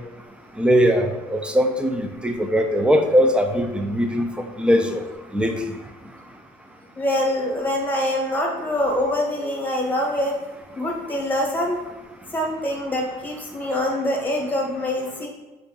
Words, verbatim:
layer of something you take for granted. What else have you been reading for pleasure lately? Well, when I am not uh, overwhelming, I love a good thriller, some something that keeps me on the edge of my seat.